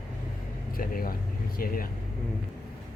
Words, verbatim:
ใส่ไปก่อนเคลียร์ที่หลัง